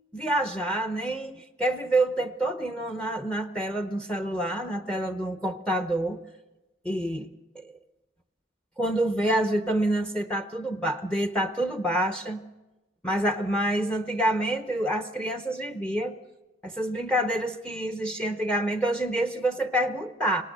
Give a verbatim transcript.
viajar, nem quer viver o tempo todo na, na tela do celular, na tela do computador, e quando vê as vitaminas C tá tudo, D tá tudo baixa, mas, mas antigamente as crianças viviam essas brincadeiras que existiam antigamente. Hoje em dia, se você perguntar